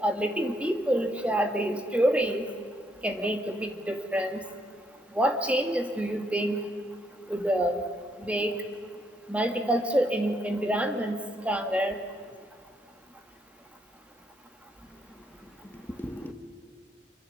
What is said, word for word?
or letting people share their stories can make a big difference. What changes do you think would uh, make multicultural en- environments stronger?